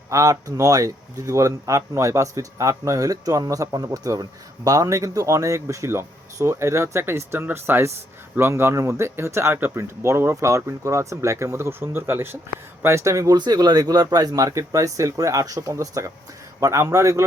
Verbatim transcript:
আট নয় যদি বলেন আট নয় পাঁচ ফিট আট নয় হলে চুয়ান্ন ছাপ্পান্ন পড়তে পারবেন। বাউন্ন কিন্তু অনেক বেশি লং। সো এটা হচ্ছে একটা স্ট্যান্ডার্ড সাইজ লং গাউনের মধ্যে। এ হচ্ছে আরেকটা প্রিন্ট, বড় বড় ফ্লাওয়ার প্রিন্ট করা আছে ব্ল্যাকের মধ্যে, খুব সুন্দর কালেকশন। প্রাইসটা আমি বলছি, এগুলো regular price market price sell করে আটশো পঞ্চাশ টাকা, বাট আমরা রেগুলার